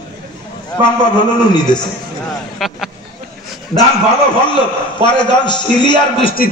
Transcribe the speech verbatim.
বাম্বা ভালো নুনি দিয়েছে ধান ভালো ফললো পরে যখন সিলিয়ার বৃষ্টি